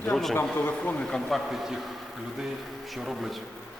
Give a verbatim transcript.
Там телефони, контакти тих людей, що роблять